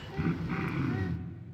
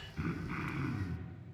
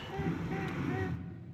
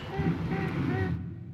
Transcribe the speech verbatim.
(no speech)